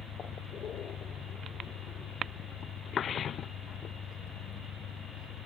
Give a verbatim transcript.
(no speech)